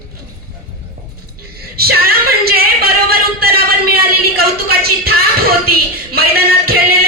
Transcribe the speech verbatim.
शाळा म्हणजे बरोबर उत्तरावर मिळालेली कौतुकाची थाप होती. मैदानात खेळलेले